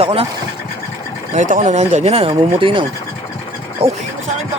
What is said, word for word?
Ako na. Nakita ko na nandyan. Yan na, namumuti na. Oh!